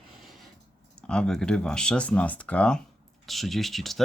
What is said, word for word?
A wygrywa szesnastka, trzydzieści cztery.